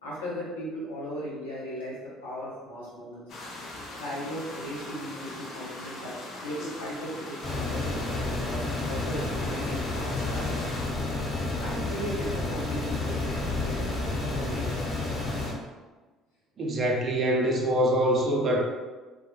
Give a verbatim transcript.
After that, people all over India realized the power of mass movements. The idea of race to unity connected us. We have to find out the different versus uniting mass rallies and created a community for people. Exactly, and this was also the